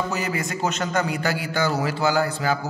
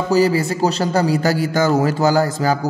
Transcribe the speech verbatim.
आपको ये basic question था मीता गीता रोहित वाला, इसमें आपको